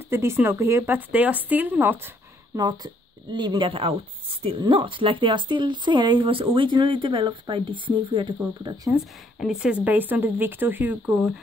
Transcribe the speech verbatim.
the Disney logo here, but they are still not not leaving that out. Still not, like they are still saying it was originally developed by Disney Theatrical Productions, and it says based on the Victor Hugo